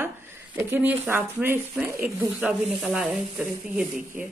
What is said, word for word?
लेकिन ये साथ में इसमें एक दूसरा भी निकल आया इस तरह से, ये देखिए।